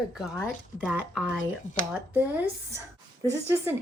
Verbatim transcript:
forgot that I bought this. This is just an